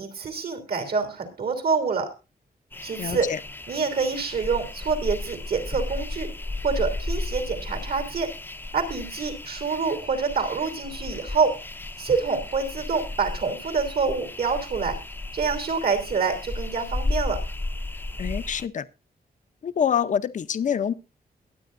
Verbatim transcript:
一次性改正很多错误了。其次，了解。你也可以使用错别字检测工具或者拼写检查插件，把笔记输入或者导入进去以后，系统会自动把重复的错误标出来，这样修改起来就更加方便了。哎，是的。如果我的笔记内容